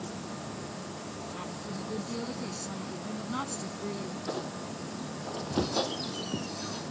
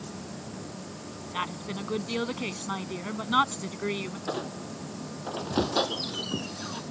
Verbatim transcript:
That has been a good deal the case, my dear, but not to the degree you...